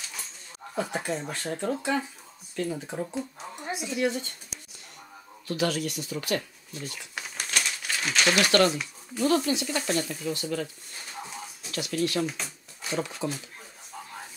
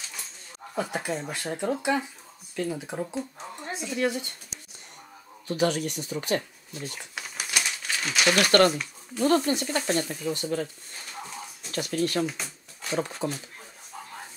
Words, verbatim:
Вот такая большая коробка. Теперь надо коробку отрезать. Тут даже есть инструкция. Смотрите-ка. С одной стороны. Ну, тут, в принципе, так понятно, как его собирать. Сейчас перенесем коробку в комнату.